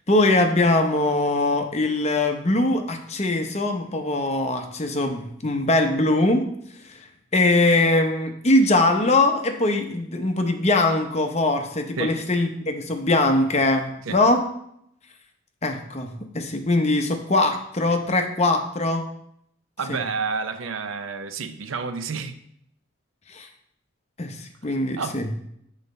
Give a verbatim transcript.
Poi abbiamo il blu acceso, proprio acceso, un bel blu, e il giallo e poi un po' di bianco forse, tipo le Sì, stelline che sono bianche, sì. no? Ecco, eh sì, quindi sono quattro, tre, quattro. Vabbè, Sì, alla fine sì, diciamo di sì. eh sì, quindi sì. Ah,